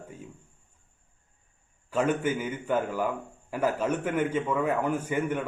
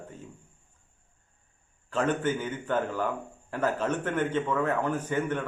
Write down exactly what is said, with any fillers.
கழுத்தை நெரித்தார்களாம். ஏண்டா கழுத்தை நெரிக்க போறவன் அவனும் சேர்ந்து